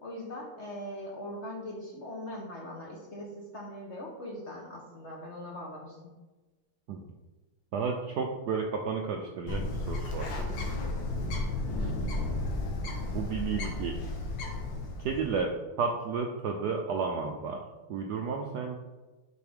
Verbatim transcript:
O yüzden e, organ gelişimi olmayan hayvanlar. İskelet sistemleri de yok. Bu yüzden aslında ben ona bağlamıştım. Hı. Sana çok böyle kafanı karıştıracak bir soru soracağım. Bu bir bilgi. Kediler tatlı tadı alamazlar. Uydurma mı sen?